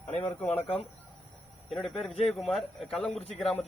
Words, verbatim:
அனைவருக்கும் வணக்கம். என்னுடைய பேர் விஜயகுமார். கள்ளங்குறிச்சி கிராமத்தில்